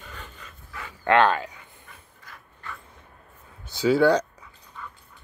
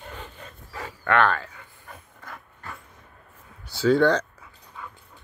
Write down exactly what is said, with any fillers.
All right. See that?